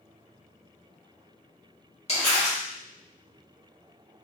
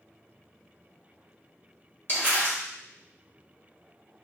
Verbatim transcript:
(no speech)